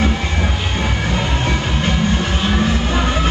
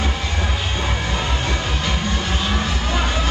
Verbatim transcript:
(no speech)